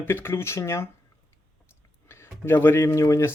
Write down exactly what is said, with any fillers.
підключення для вирівнювання